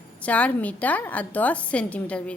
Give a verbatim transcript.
চার মিটার আর দশ সেন্টিমিটার